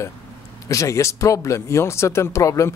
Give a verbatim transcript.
że jest problem i on chce ten problem